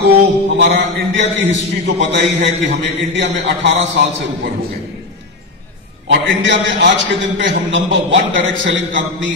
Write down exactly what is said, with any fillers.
को हमारा इंडिया की हिस्ट्री तो पता ही है कि हमें इंडिया में अठारह साल से ऊपर हो गए और इंडिया में आज के दिन पे हम number one direct selling company